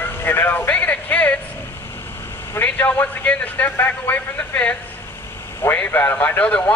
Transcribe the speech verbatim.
You know. Speaking of kids, we need y'all once again to step back away from the fence. Wave at them. I know that one.